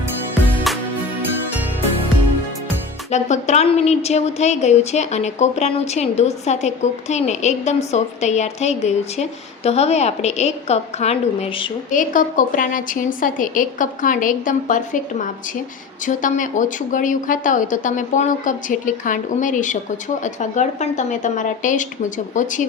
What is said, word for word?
લગભગ ત્રણ મિનિટ જેવું થઈ ગયું છે અને કોપરાનું છીણ દૂધ સાથે કૂક થઈને એકદમ સોફ્ટ તૈયાર થઈ ગયું છે. તો હવે આપણે એક કપ ખાંડ ઉમેરશું. બે કપ કોપરાના છીણ સાથે એક કપ ખાંડ એકદમ પરફેક્ટ માપ છે. જો તમે ઓછું ગળ્યું ખાતા હોય તો તમે પોણો કપ જેટલી ખાંડ ઉમેરી શકો છો, અથવા ગળ પણ તમે તમારા ટેસ્ટ મુજબ ઓછી